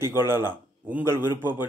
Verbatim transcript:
கட்டிக்கொள்ளலாம். உங்கள் விருப்பப்படி